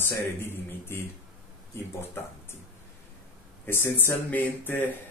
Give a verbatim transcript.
serie di limiti importanti. Essenzialmente